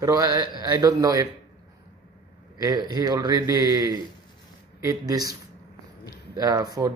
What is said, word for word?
Pero I, I don't know if he already ate this uh, food